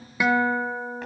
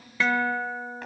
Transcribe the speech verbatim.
(no speech)